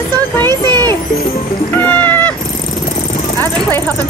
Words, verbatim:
It's so crazy! Ah! I haven't played Huff and